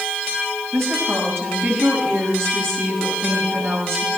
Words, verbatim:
Mister Carlton, did your ears receive a faint announcement?